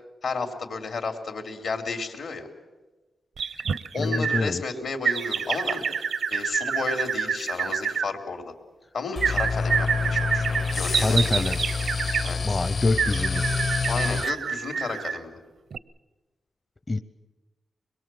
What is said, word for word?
her hafta böyle her hafta böyle yer değiştiriyor ya. Onları resmetmeye bayılıyorum ama ben e, sulu boyayla değil, işte aramızdaki fark orada. Ben bunu kara kalem yapmaya çalışıyorum. Kara kalem. Evet. Vay, gökyüzünü. Aynen, gökyüzünü kara kalemle.